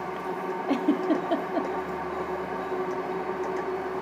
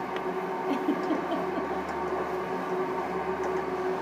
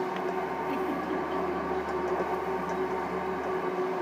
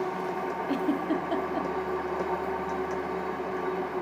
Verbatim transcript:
(no speech)